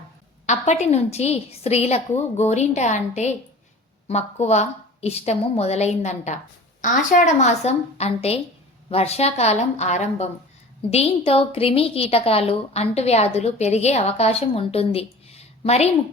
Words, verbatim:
అప్పటి నుంచి స్త్రీలకు గోరింట అంటే మక్కువ, ఇష్టము మొదలైందంట. ఆషాఢమాసం అంటే వర్షాకాలం ఆరంభం. దీంతో క్రిమి కీటకాలు, అంటువ్యాధులు పెరిగే అవకాశం ఉంటుంది. మరి